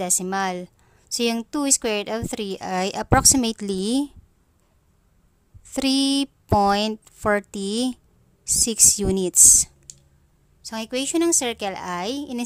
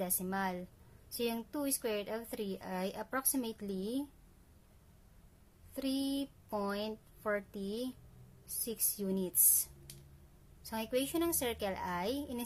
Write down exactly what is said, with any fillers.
decimal. So, yung two square root of three ay approximately three point four six units. So, ang equation ng circle ay,